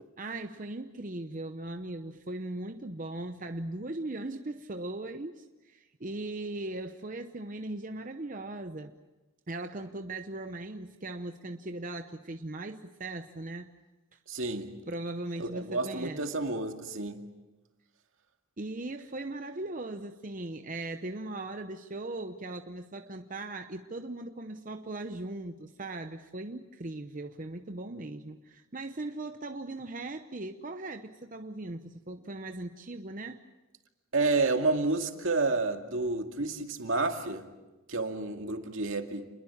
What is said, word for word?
Ai, foi incrível, meu amigo. Foi muito bom, sabe? Duas milhões de pessoas e foi assim uma energia maravilhosa. Ela cantou Bad Romance, que é a música antiga dela que fez mais sucesso, né? Sim, Provavelmente eu, eu você gosto muito dessa conhece. música, sim. E foi maravilhoso, assim. É, teve uma hora do show que ela começou a cantar e todo mundo começou a pular junto, sabe? Foi incrível, foi muito bom mesmo. Mas você me falou que estava ouvindo rap. Qual rap que você estava ouvindo? Você falou que foi o mais antigo, né? É uma música do Three Six Mafia, que é um grupo de rap